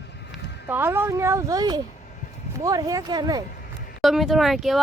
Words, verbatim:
તો હાલો ને આવ જોઈ બોર હે કે નહીં. તો મિત્રો કેવા